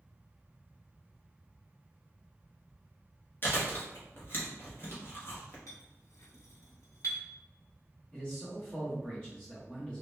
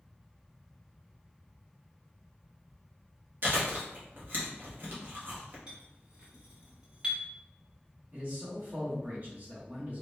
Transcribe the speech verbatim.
It is so full of breaches that one does